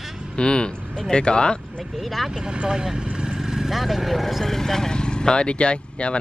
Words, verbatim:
Ừ, cây cỏ. Để chỉ đá cho con coi nè. Đá đây nhiều, nó sẽ lên cân nè. Thôi đi chơi. Chào